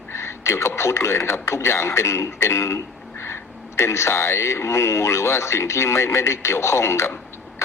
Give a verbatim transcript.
เกี่ยวกับพุทธเลยนะครับทุกอย่างเป็นเป็นเป็นสายมูหรือว่าสิ่งที่ไม่ไม่ได้เกี่ยวข้องกับ